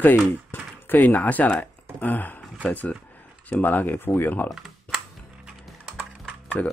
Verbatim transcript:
可以可以拿下来啊！再次先把它给复原好了。这个